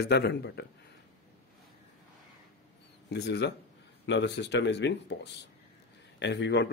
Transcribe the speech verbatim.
the run button. This is the now the system has been paused, and if we want to